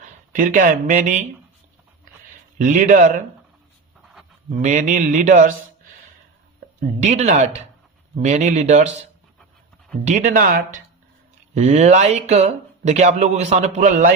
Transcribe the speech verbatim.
फिर क्या है, many leader many leaders did not many leaders did not like, देखिए आप लोगों के सामने पूरा लाइक